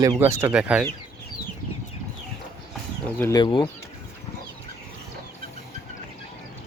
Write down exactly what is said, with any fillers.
লেবু গাছটা দেখায়, এই যে লেবু।